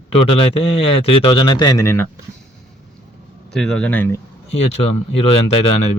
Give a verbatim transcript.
Total అయితే three thousand అయితే అయింది. నిన్న త్రీ థౌజండ్ అయింది. ఇక చూద్దాం ఈరోజు ఎంత అవుతుంది అనేది.